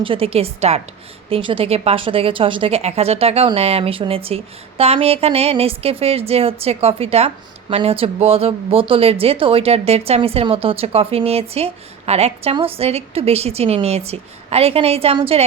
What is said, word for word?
তিনশো থেকে স্টার্ট, তিনশো থেকে পাঁচশো থেকে ছশো থেকে এক হাজার টাকাও নেয় আমি শুনেছি। তো আমি এখানে নেসক্যাফের যে হচ্ছে কফিটা মানে হচ্ছে বোতলের যে, তো ওইটার দেড় চামচের মতো হচ্ছে কফি নিয়েছি আর এক চামচ এর একটু বেশি চিনি নিয়েছি। আর এখানে এই চামচের